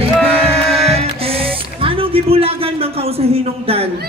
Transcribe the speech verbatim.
Anong gibulagan man ka sa hinungdan?